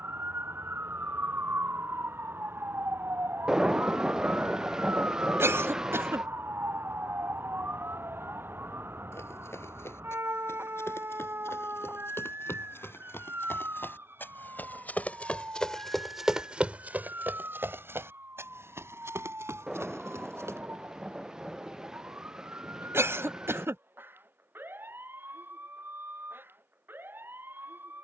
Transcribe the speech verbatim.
(no speech)